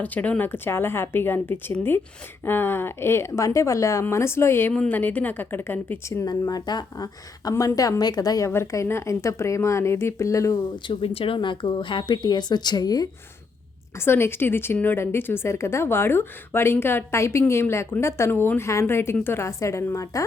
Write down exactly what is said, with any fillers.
మార్చడం నాకు చాలా హ్యాపీగా అనిపించింది. ఏ అంటే వాళ్ళ మనసులో ఏముందనేది నాకు అక్కడ కనిపించింది అనమాట. అమ్మ అంటే అమ్మే కదా, ఎవరికైనా ఎంత ప్రేమ అనేది పిల్లలు చూపించడం నాకు హ్యాపీ టీయర్స్ వచ్చాయి. సో నెక్స్ట్ ఇది చిన్నోడండి, చూశారు కదా, వాడు వాడు ఇంకా టైపింగ్ ఏం లేకుండా తను ఓన్ హ్యాండ్ రైటింగ్తో రాశాడనమాట.